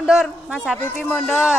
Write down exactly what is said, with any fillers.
Mundur, Mas Habibie mundur.